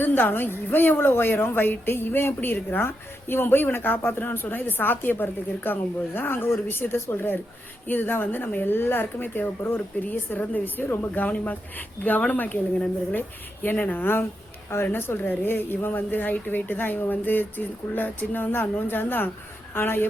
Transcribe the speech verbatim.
இருந்தாலும் இவன் எவ்வளோ உயரம் வெயிட்டு, இவன் எப்படி இருக்கிறான், இவன் போய் இவனை காப்பாற்றணும்னு சொன்னால் இது சாத்தியப்படுறதுக்கு இருக்காங்கும்போது தான் அங்கே ஒரு விஷயத்த சொல்கிறாரு. இதுதான் வந்து நம்ம எல்லாருக்குமே தேவைப்படுற ஒரு பெரிய சிறந்த விஷயம். ரொம்ப கவனமாக கவனமாக கேளுங்க நண்பர்களே. என்னன்னா அவர் என்ன சொல்கிறாரு, இவன் வந்து ஹைட்டு வெயிட்டு தான், இவன் வந்து குள்ள சின்னவன் தான், நோஞ்சான் தான், ஆனால்